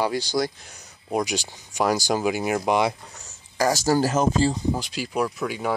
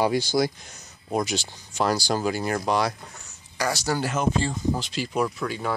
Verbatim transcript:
obviously, or just find somebody nearby. Ask them to help you. Most people are pretty nice.